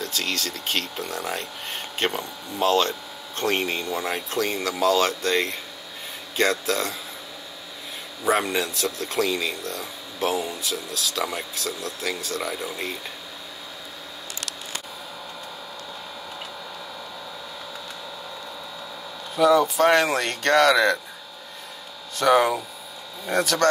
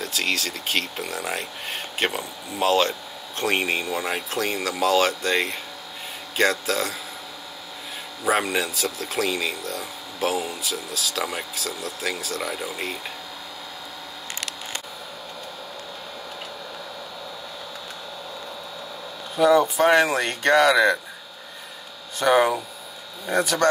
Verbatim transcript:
It's easy to keep, and then I give them mullet cleaning. When I clean the mullet, they get the remnants of the cleaning, the bones and the stomachs and the things that I don't eat. So finally got it. So that's about